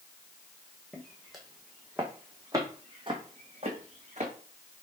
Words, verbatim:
(no speech)